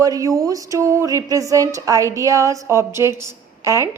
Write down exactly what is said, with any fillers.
were used to represent ideas, objects, and